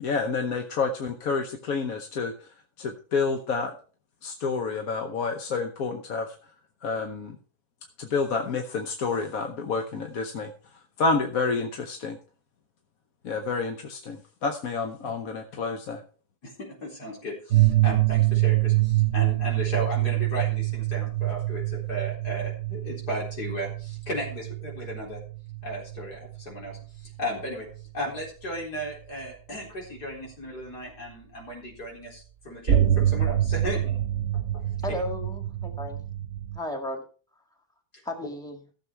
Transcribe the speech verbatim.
Yeah, and then they try to encourage the cleaners to to build that story about why it's so important to have um, to build that myth and story about working at Disney. Found it very interesting. Yeah, very interesting. That's me. I'm I'm going to close there. That sounds good. Um, thanks for sharing, Chris. And and Lachelle, I'm going to be writing these things down for afterwards if uh, uh, inspired to uh, connect this with, with another uh, story I have for someone else. Um, but anyway, um, let's join uh, uh, Christy joining us in the middle of the night, and, and Wendy joining us from the gym from somewhere else. Hello. Hi, Brian. Hi, everyone. Happy